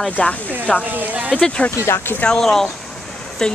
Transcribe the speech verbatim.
A duck, duck. It's a turkey duck. He's got a little